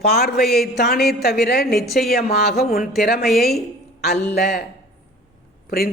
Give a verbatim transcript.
பார்வையைத்தானே தவிர நிச்சயமாக உன் திறமையை அல்ல. புரிந்து